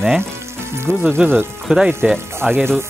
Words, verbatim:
ね、ぐずぐず砕いてあげる